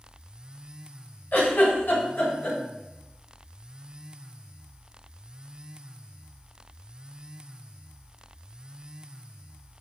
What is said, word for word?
(no speech)